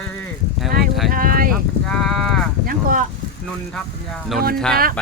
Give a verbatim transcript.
นายอุทัยยังก็นนทัพปัญญานนทัพ